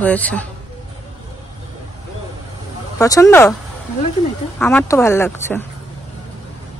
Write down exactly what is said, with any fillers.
হয়েছে। পছন্দ? আমার তো ভালো লাগছে।